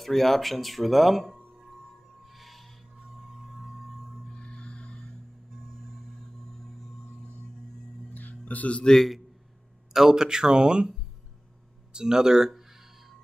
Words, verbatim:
three options for them. This is the El Patron. It's another